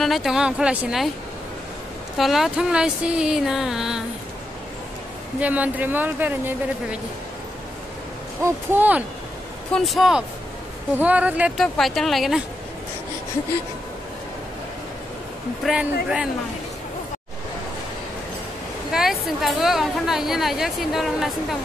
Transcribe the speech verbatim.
này chồng ông không lại xin này thôi là thằng lại xin à giờ Montreal về rồi nhảy về về gì ô phone phone shop hồ rồi laptop phải chăng lại cái na brand brand mà guys chúng ta vừa ông không nói như này chắc xin đâu lòng là xin tao